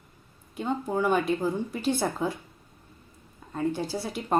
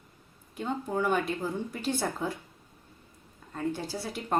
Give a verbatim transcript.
किंवा पूर्ण वाटी भरून पिठी साखर आणि त्याच्यासाठी पाव